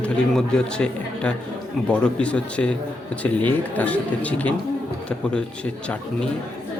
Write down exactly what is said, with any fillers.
থালির মধ্যে হচ্ছে একটা বড় পিস হচ্ছে হচ্ছে লেগ, তার সাথে চিকেন, তারপরে হচ্ছে চাটনি,